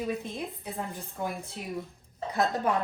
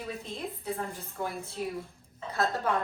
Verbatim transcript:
With these is I'm just going to cut the bottom